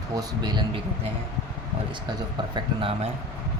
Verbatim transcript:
ठोस बेलन भी कहते हैं और इसका जो परफेक्ट नाम है